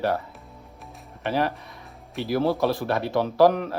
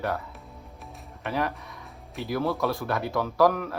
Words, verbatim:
Udah. Makanya videomu kalau sudah ditonton